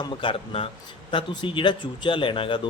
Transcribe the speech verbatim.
ਕੰਮ ਕਰਨਾ ਤਾਂ ਤੁਸੀਂ ਜਿਹੜਾ ਚੂਚਾ ਲੈਣਾ ਗਾ